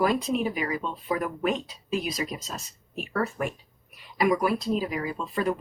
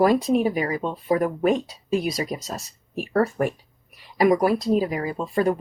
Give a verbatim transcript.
going to need a variable for the weight the user gives us, the earth weight, and we're going to need a variable for the